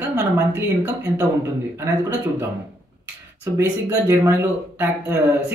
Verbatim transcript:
మన monthly income ఎంత ఉంటుంది అనేది కూడా చూద్దాము. సో బేసిక్గా జర్మనీలో ట్యాక్స్